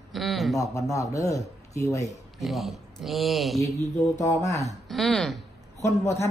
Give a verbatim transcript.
วันนอกวันนอกเด้อจื้อไว้พี่น้องนี่อีกอยู่ต่อมาคนบ่ทัน